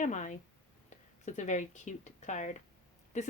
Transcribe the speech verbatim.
am I? So it's a very cute card. This